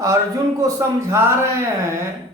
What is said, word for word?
अर्जुन को समझा रहे हैं